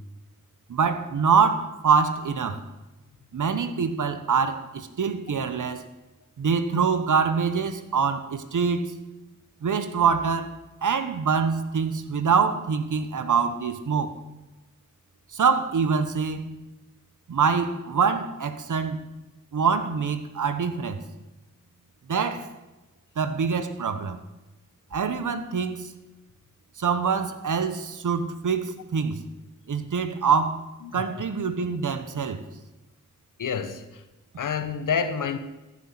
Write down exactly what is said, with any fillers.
but not fast enough. Many people are still careless. They throw garbages on streets, waste water, and burn things without thinking about the smoke. Some even say, my one action won't make a difference. That's the biggest problem. Everyone thinks someone else should fix things instead of contributing themselves. Yes, and that mind